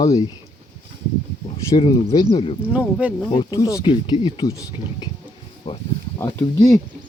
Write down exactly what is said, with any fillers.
Але ширину видно, Люб? Ну, видно. О, видно тут добре. Скільки і тут скільки. От. А тоді